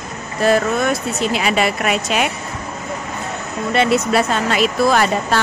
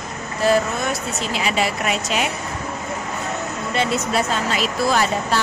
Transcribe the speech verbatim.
Terus di sini ada krecek. Kemudian di sebelah sana itu ada tahu.